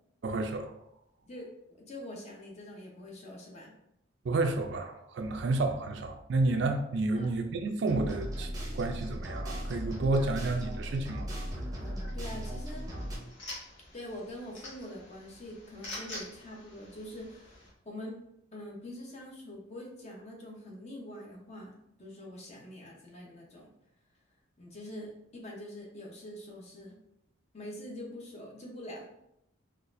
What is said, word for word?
不会手，就就我想你这种也不会说是吧？不会手吧？很很少很少。那你呢？你你嗯跟父母的亲关系怎么样啊？可以多讲讲你的事情吗？嗯，对啊，其实对我跟我父母的关系可能跟你也差不多，就是我们嗯平时相处不会讲那种很腻歪的话，比如说我想你啊之类的那种，嗯，就是一般就是有事说事，没事就不说就不聊。